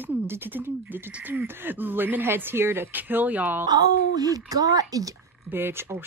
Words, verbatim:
Lemonhead's here to kill y'all. Oh, he got... Bitch. Oh,